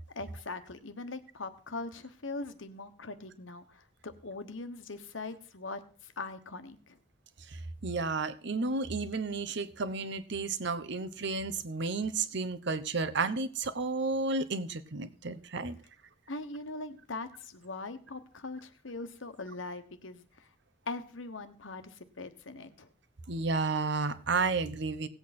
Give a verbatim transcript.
Exactly. Even like pop culture feels democratic now. The audience decides what's iconic. Yeah, you know, even niche communities now influence mainstream culture and it's all interconnected, right? And you know, like that's why pop culture feels so alive because everyone participates in it. Yeah, I agree with